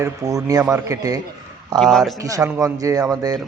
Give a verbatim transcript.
পূর্ণিয়া মার্কেটে আর কিষানগঞ্জে আমাদের